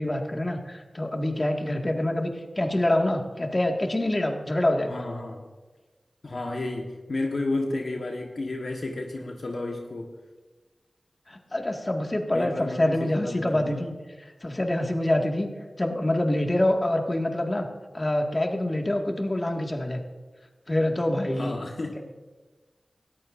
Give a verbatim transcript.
बात करें ना, तो अभी क्या है कि घर पे अगर मैं कभी कैंची लड़ाऊं ना, कहते हैं कैंची नहीं लड़ाओ, झगड़ा हो हाँ जाएगा। हाँ हाँ, यही मेरे को भी बोलते हैं कई बार, ये ये वैसे कैची मत चलाओ इसको, अच्छा, सबसे पता है, पेपर सबसे ज्यादा काटने से मुझे हंसी कब आती थी, सबसे ज्यादा हंसी मुझे आती थी जब मतलब लेटे रहो और कोई मतलब ना अ, क्या है कि तुम लेटे हो, कोई तुमको लांग के चला जाए, फिर तो भाई हाँ